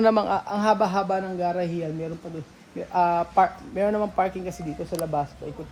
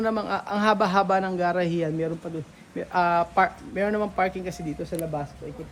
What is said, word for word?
Namang uh, ang haba-haba ng garahiyan, meron pa doon. Uh, par meron namang parking kasi dito sa labas. Ikot